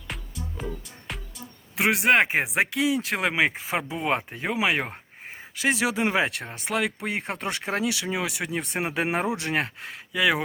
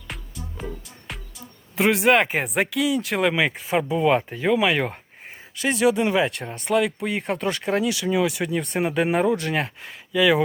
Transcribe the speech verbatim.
Друзяки, закінчили ми фарбувати, йо-майо. шість годин вечора. Славік поїхав трошки раніше, в нього сьогодні в сина день народження. Я його